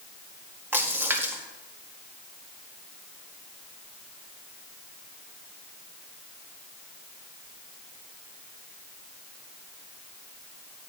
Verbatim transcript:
(no speech)